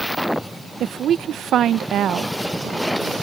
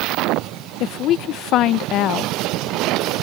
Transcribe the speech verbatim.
If we can find out